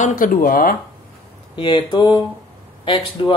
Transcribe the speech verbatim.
Kedua yaitu X dua